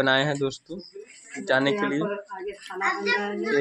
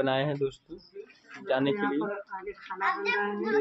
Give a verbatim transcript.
बनाए हैं दोस्तों जाने के लिए।